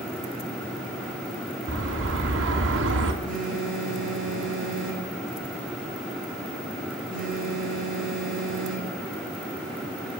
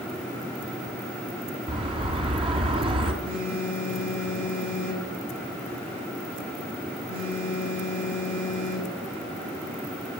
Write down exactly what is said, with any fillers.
(no speech)